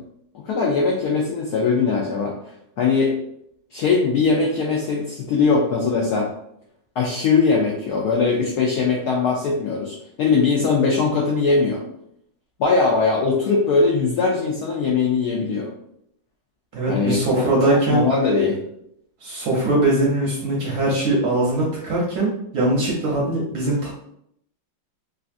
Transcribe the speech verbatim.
O kadar yemek yemesinin sebebi ne acaba? Hani şey bir yemek yeme stili yok, nasıl desem. Aşırı yemek yiyor. Böyle üç beş yemekten bahsetmiyoruz. Ne bileyim, bir insanın beş on katını yemiyor. Baya baya oturup böyle yüzlerce insanın yemeğini yiyebiliyor. Evet, bir Hani sofradayken normal de değil. sofra bezinin üstündeki her şeyi ağzına tıkarken yanlışlıkla hani bizim